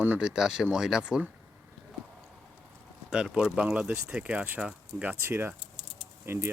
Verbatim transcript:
অন্যটিতে আসে মহিলা ফুল। তারপর বাংলাদেশ থেকে আসা গাছিরা, ইন্ডিয়া